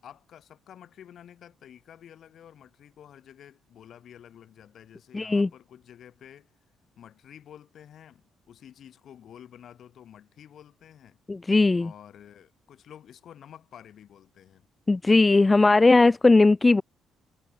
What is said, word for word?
आपका सबका मठरी बनाने का तरीका भी अलग है, और मठरी को हर जगह बोला भी अलग लग जाता है। जैसे यहाँ जी। पर कुछ जगह पे मठरी बोलते हैं, उसी चीज को गोल बना दो तो मट्ठी बोलते हैं। जी। और कुछ लोग इसको नमक पारे भी बोलते हैं। जी, हमारे यहाँ इसको निमकी